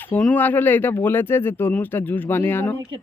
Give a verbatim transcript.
সোনু আসলে এটা বলেছে যে তরমুজটা জুস বানিয়ে আনো।